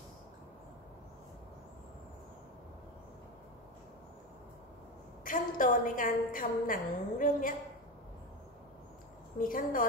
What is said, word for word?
ขั้นตอนในการทำหนังเรื่องนี้มีขั้นตอน